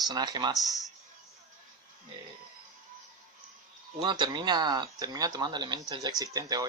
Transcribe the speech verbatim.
personaje más... Eh, uno termina, termina tomando elementos ya existentes,